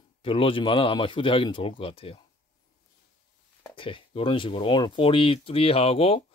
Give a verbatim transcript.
별로지만은 아마 휴대하기는 좋을 것 같아요. 오케이. 요런 식으로 오늘 사십삼하고